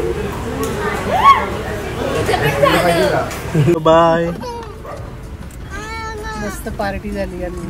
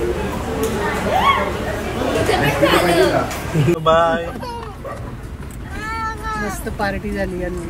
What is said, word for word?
Bye. मस्त party झाली आणि